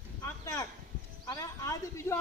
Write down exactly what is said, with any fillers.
આઠ લાખ અને આજે બીજો